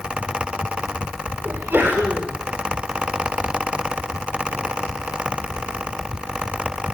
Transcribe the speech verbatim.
(no speech)